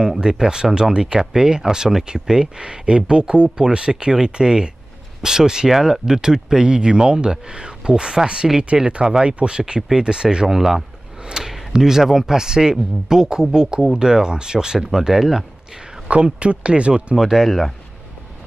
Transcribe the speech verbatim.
des personnes handicapées à s'en occuper et beaucoup pour la sécurité sociale de tout pays du monde pour faciliter le travail pour s'occuper de ces gens-là. Nous avons passé beaucoup, beaucoup d'heures sur ce modèle. Comme tous les autres modèles,